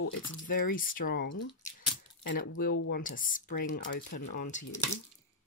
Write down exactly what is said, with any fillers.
It's very strong and it will want to spring open onto you.